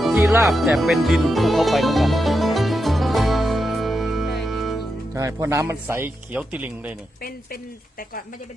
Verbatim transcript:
ที่ราบแต่เป็นดินภูเขาไฟเหมือนกันใช่เพราะน้ำมันใสเขียวติลิ่งเลยนี่เป็นเป็นแต่ก่อนมันจะเป็น